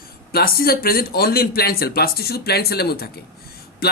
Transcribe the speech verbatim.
Plastid R present only in plant sell, plastid শুধু plant সেলের মধ্যে থাকে।